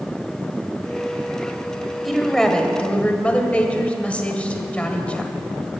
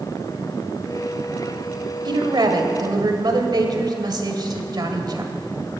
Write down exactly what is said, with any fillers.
Peter Rabbit delivered Mother Nature's message to Johnny Chuck.